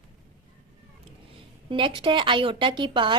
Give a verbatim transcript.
Next है iota की पार।